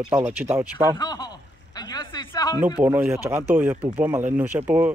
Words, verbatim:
tàu là chỉ tàu chỉ bao nó bộ nó giờ chắc tôi giờ bù bao mà lên nó sẽ bù